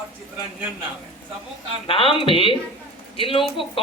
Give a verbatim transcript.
चित्रंजन नाम है, सबों का नाम भी इन लोगों को